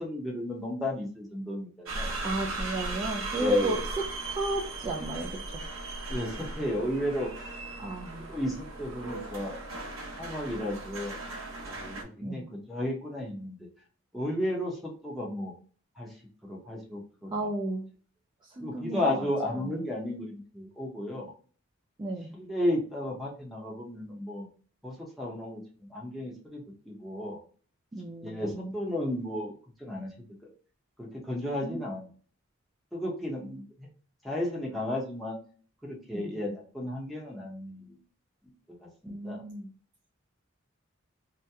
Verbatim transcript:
그러면 농담이 있을 정도니까요. 아 정말요? 그리고 네. 습하지 않나요, 그렇죠? 네, 습해요. 의외로 아. 있을 때 보니까 사막이라서 굉장히 건조하겠구나 했는데 의외로 습도가 뭐 팔십 퍼센트, 팔십오 퍼센트. 아우. 비도 아주 안 오는 게 아니고 이렇게 오고요. 네. 실내에 있다가 밖에 나가 보면은 뭐 보석 사오는 거 지금 안경에 소리도 끼고. 음. 예, 습도는 뭐 걱정 안 하셔도 돼요. 그렇게 건조하지는 않아요. 뜨겁기는 자외선이 강하지만 그렇게 예, 나쁜 환경은 아닌 것 같습니다. 음.